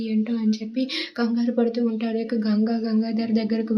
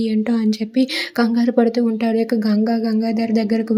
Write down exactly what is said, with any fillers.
ఏంటో అని చెప్పి కంగారు పడుతూ ఉంటాడు. ఇక గంగా గంగాధర్ దగ్గరకు